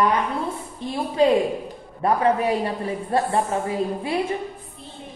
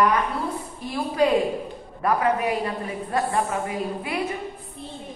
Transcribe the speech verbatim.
Carlos e o P. Dá pra ver aí na televisão? Dá pra ver aí no vídeo?